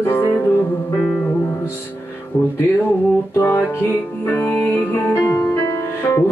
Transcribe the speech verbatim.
dedos, o teu toque,